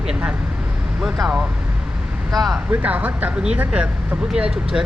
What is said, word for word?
เปลี่ยนทันมือเก่าก็มือเก่าเขาจับตรงนี้ถ้าเกิดสมมติมีอะไรฉุกเฉิน